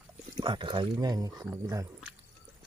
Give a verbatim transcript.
Ada kayunya ini kemungkinan.